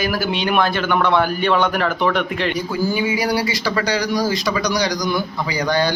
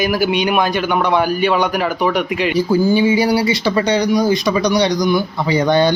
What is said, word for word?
നിങ്ങൾക്ക് മീനും വാങ്ങിച്ചിട്ട് നമ്മുടെ വലിയ വള്ളത്തിൻ്റെ അടുത്തോട്ട് എത്തിക്കഴിഞ്ഞു. ഈ കുഞ്ഞു വീഡിയോ നിങ്ങൾക്ക് ഇഷ്ടപ്പെട്ടായിരുന്നു ഇഷ്ടപ്പെട്ടെന്ന് കരുതുന്നു. അപ്പോൾ ഏതായാലും